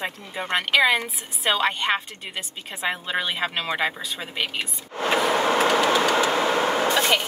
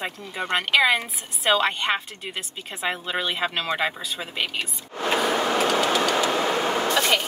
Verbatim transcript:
I can go run errands, so I have to do this because I literally have no more diapers for the babies. Okay,